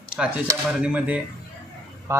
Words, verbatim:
काचेच्या भरणीमध्ये